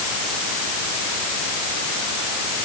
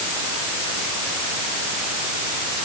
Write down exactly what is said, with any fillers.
(no speech)